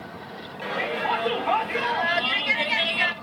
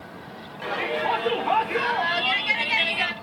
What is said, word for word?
(no speech)